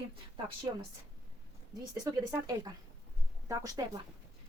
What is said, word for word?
Так, ще у нас двісті, сто п'ятдесят елька. Також тепла.